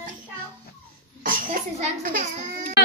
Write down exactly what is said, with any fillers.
Das ist langsam.